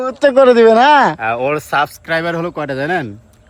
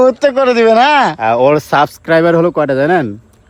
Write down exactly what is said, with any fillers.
উত্তর করে দিবেন। হ্যাঁ, ওর সাবস্ক্রাইবার হলো কয়টা জানেন?